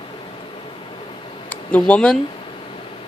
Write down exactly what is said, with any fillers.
The woman